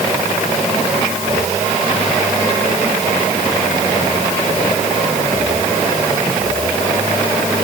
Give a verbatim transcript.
(no speech)